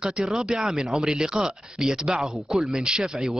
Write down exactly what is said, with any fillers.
الرابعة من عمر اللقاء، ليتبعه كل من شافعي